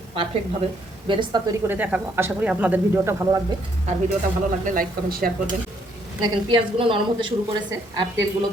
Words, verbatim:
পারফেক্টভাবে বেরেস্তা তৈরি করে দেখাবো। আশা করি আপনাদের ভিডিওটা ভালো লাগবে। আর ভিডিওটা ভালো লাগলে লাইক কমেন্ট শেয়ার করবেন। দেখেন পেঁয়াজগুলো নরম হতে শুরু করেছে আর তেলগুলো